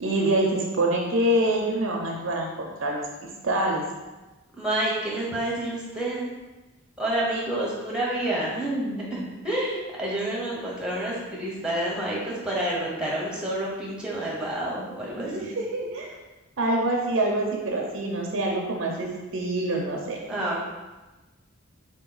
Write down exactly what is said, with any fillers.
Y de ahí se supone que ellos me van a ayudar a encontrar los cristales. May, ¿qué les va a decir usted? Hola amigos, pura vida. Ayúdenme a encontrar unos cristales mágicos para derrotar a un zorro pinche malvado o algo así. Algo así, algo así, pero así, no sé, algo con más estilo, no sé. Ah,